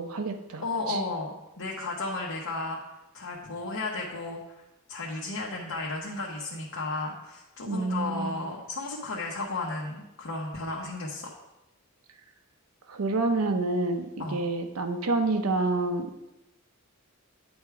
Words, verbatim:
하겠다. 어, 그치? 어, 내 가정을 내가 잘 보호해야 되고, 잘 유지해야 된다, 이런 생각이 있으니까 조금 음, 더 성숙하게 사고하는 그런 변화가 생겼어. 그러면은 어, 이게 남편이랑